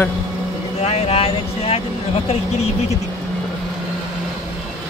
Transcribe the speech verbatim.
راي راي ذاك الشيء هذا الفكر يجي يبيك